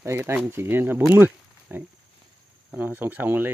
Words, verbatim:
Đây cái tay chỉ lên là bốn mươi. Đấy. Nó song song lên.